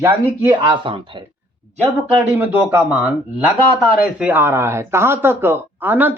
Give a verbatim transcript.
यानी कि ये आसान है। जब करड़ी में दो का मान लगातार ऐसे आ रहा है, कहां तक? अनंत